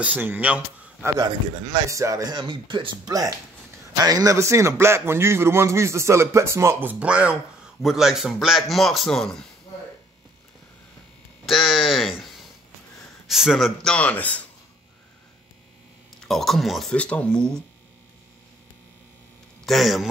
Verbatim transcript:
Scene, yo. I gotta get a nice shot of him. He pitch black. I ain't never seen a black one. Usually the ones we used to sell at PetSmart was brown with like some black marks on them. Right. Dang. Senadonis. Oh, come on, fish, don't move. Damn.